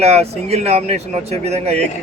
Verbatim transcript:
single nomination వచ్చే విధంగా